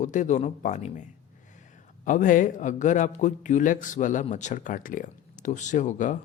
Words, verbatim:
होते दोनों पानी में। अब है, अगर आपको क्यूलेक्स वाला मच्छर काट लिया तो उससे होगा